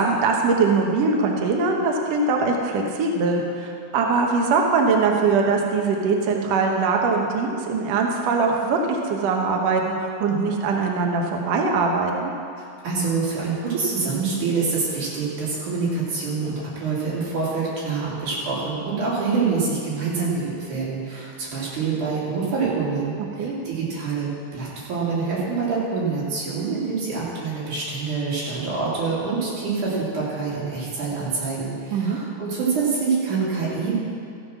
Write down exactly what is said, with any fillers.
Das mit den mobilen Containern, das klingt auch echt flexibel. Aber wie sorgt man denn dafür, dass diese dezentralen Lager und Teams im Ernstfall auch wirklich zusammenarbeiten und nicht aneinander vorbeiarbeiten? Also für ein gutes Zusammenspiel ist es wichtig, dass Kommunikation und Abläufe im Vorfeld klar abgesprochen und auch regelmäßig gemeinsam geübt werden, zum Beispiel bei Notfallübungen. Okay. Digitale Plattformen helfen bei der Koordination, indem sie aktuelle Bestände, Standorte und Teamverfügbarkeit in Echtzeit anzeigen. Mhm. Und zusätzlich kann K I